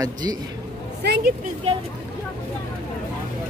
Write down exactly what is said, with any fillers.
Haji. Sen git biz geliriz.